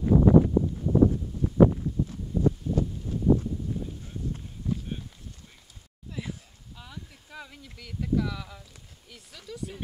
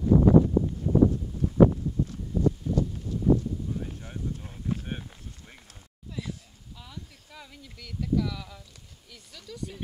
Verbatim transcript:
Anti, kā viņa bija tā kā izzudusi?